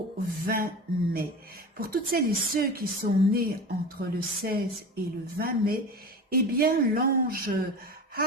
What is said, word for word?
vingt mai. Pour toutes celles et ceux qui sont nés entre le seize et le vingt mai, eh bien l'ange